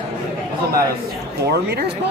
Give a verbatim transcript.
Wasn't that a four meters?